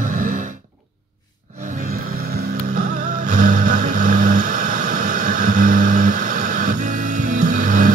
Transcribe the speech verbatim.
(no speech)